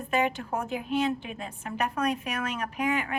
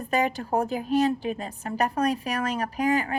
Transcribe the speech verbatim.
there to hold your hand through this. I'm definitely feeling a parent right